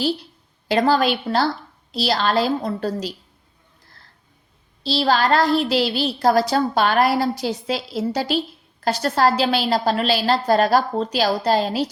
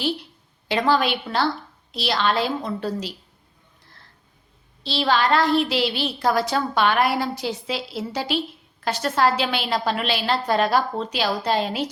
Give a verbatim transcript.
ఎడమవైపున ఈ ఆలయం ఉంటుంది. ఈ వారాహీదేవి కవచం పారాయణం చేస్తే ఎంతటి కష్టసాధ్యమైన పనులైనా త్వరగా పూర్తి అవుతాయని